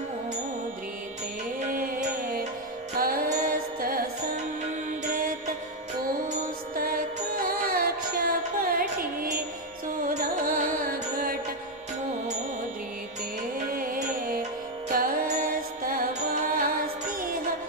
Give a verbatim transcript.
मुद्रिते हस्तसंधृत पुस्तकक्षपटि सुधाघट मुद्रिते कस्तवास्तिह